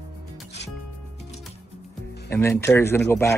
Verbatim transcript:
And then Terry's gonna go back